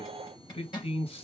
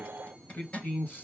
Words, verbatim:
fifteen